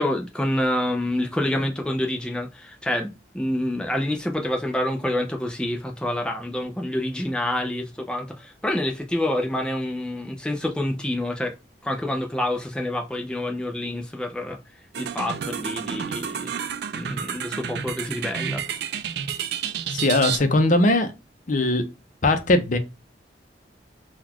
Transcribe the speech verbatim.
con ehm, il collegamento con The Original. Cioè, mh, all'inizio poteva sembrare un collegamento così, fatto alla random, con gli originali e tutto quanto. Però nell'effettivo rimane un, un senso continuo, cioè anche quando Klaus se ne va poi di nuovo a New Orleans per il fatto di, di- di- del suo popolo che si ribella. Sì, allora, secondo me l- parte be-